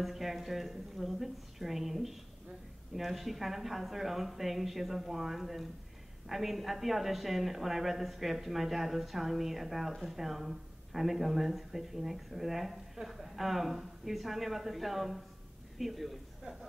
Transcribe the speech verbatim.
This character is a little bit strange. You know, she kind of has her own thing. She has a wand, and I mean, at the audition, when I read the script, my dad was telling me about the film. Jaime Gomez, who played Phoenix over there. Um, he was telling me about the film. Felix.